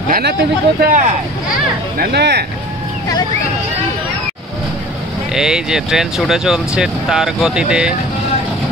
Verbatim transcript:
Nana তুমি কোথায়? নানা এই যে ট্রেন ছুটে চলছে তার গতিতে।